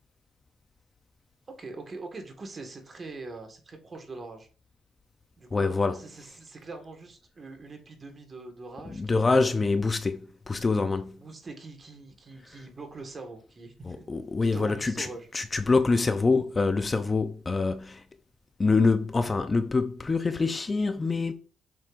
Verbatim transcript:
Ok, ok, ok. Du coup, c'est c'est très, euh, c'est très proche de la rage. Du coup, Ouais, euh, voilà. c'est c'est- c'est- c'est clairement juste u- une épidémie de, de rage De qui, rage, mais boosté. Boosté aux hormones. boosté, qui, qui, qui, qui bloque le cerveau, qui, Oh, oh, qui Oui, te rend voilà, plus tu, tu, sauvage. tu, tu bloques le cerveau. Euh, le cerveau euh, ne, ne, enfin, ne peut plus réfléchir, mais